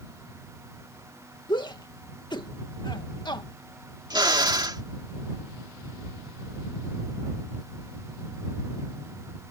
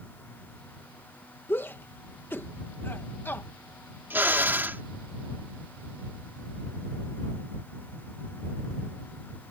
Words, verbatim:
(no speech)